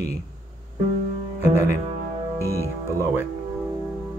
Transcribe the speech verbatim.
E, and then an E below it.